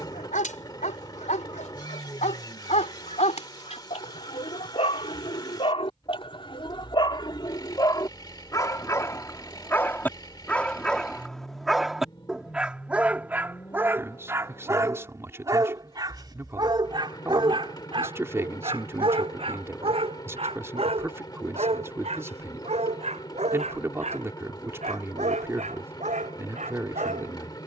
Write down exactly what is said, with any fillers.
Exciting so much attention. No problem. However, Mister Fagin seemed to interpret the endeavor as expressing a perfect coincidence with his opinion, and put about the liquor which Barney reappeared with in a very friendly manner.